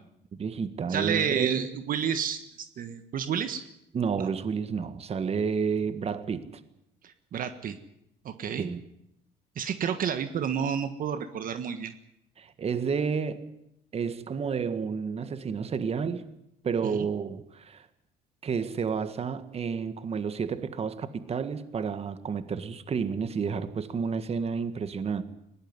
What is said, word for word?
Viejita de... Sale Willis, este, Bruce Willis. No, Bruce No, Willis no. Sale Brad Pitt. Brad Pitt. Ok. Sí. Es que creo que la vi, pero no, no puedo recordar muy bien. Es de... Es como de un asesino serial, Ujú. pero que se basa en como en los siete pecados capitales para cometer sus crímenes y dejar pues como una escena impresionante.